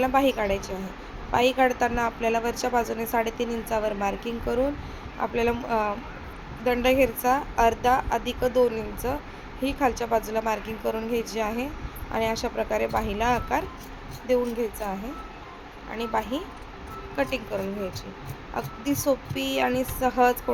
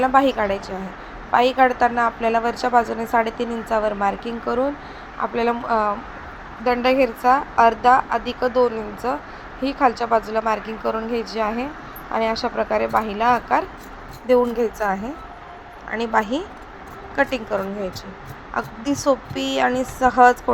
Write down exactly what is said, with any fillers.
आपल्याला बाही काढायची आहे. बाही काढताना आपल्याला वरच्या बाजूने साडेतीन इंचावर मार्किंग करून आपल्याला दंडघेरचा अर्धा अधिक दोन इंच ही खालच्या बाजूला मार्किंग करून घ्यायची आहे आणि अशा प्रकारे बाहीला आकार देऊन घ्यायचा आहे आणि बाही कटिंग करून घ्यायची. अगदी सोपी आणि सहज